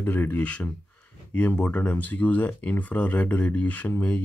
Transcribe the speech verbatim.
Radiation, ये important MCQs है। Infrared radiation में